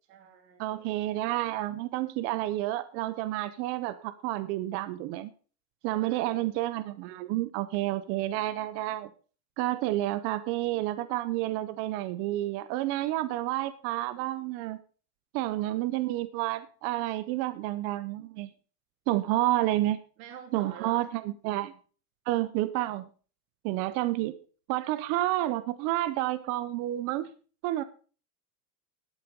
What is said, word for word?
ใช่โอเคได้อ่ะไม่ต้องคิดอะไรเยอะเราจะมาแค่แบบพักผ่อนดื่มด่ำถูกไหมเราใช่ไม่ได้แอดเวนเจอร์ขนาดนั้นโอเคโอเคได้ได้ได้ก็เสร็จแล้วคาเฟ่แล้วก็ตอนเย็นเราจะไปไหนดีอ่ะเออนะอยากไปไหว้พระบ้างอ่ะแถวนั้นมันจะมีวัดอะไรที่แบบดังๆบ้างไหมหลวงพ่ออะไรไหมแม่ห้องหลวงพ่อสอนเหรอทันใจเออหรือเปล่าหรือนะจำผิดวัดพระธาตุอะพระธาตุดอยกองมูมั้ง